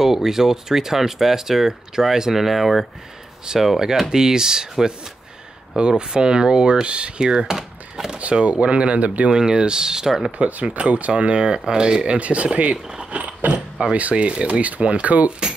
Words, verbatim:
results three times faster, dries in an hour. So I got these with a little foam rollers here. So what I'm gonna end up doing is starting to put some coats on there. I anticipate obviously at least one coat,